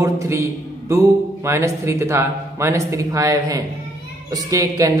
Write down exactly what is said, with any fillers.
Four three to minus three तथा minus three five हैं। उसके केंद्र